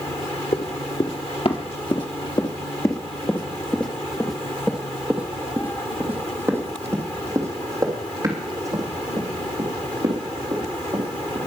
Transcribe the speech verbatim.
(no speech)